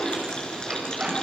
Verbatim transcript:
(no speech)